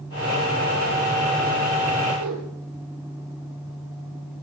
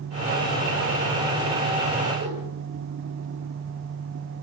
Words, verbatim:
(no speech)